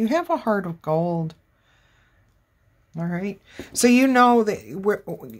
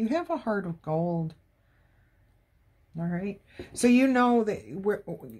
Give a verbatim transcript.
You have a heart of gold. All right. So you know that we're,